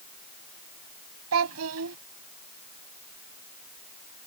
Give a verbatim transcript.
Daddy.